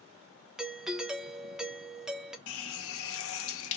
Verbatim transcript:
(no speech)